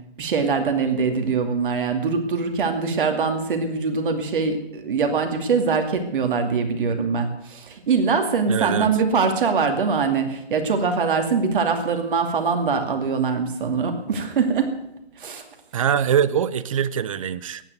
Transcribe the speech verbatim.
bir şeylerden elde ediliyor bunlar. Yani durup dururken dışarıdan senin vücuduna bir şey, yabancı bir şey zerk etmiyorlar diye biliyorum ben. İlla sen, Evet senden evet. bir parça var değil mi hani? Ya çok affedersin, bir taraflarından falan da alıyorlarmış sanırım. Ha evet, o ekilirken öyleymiş.